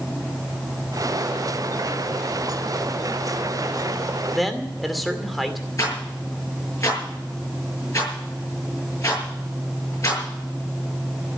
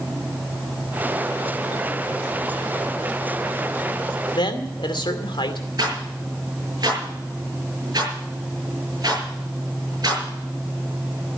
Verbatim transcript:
Then, at a certain height,